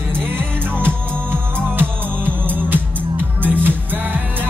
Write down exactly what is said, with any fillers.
(no speech)